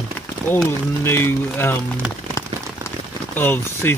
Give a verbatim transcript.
all new um, of season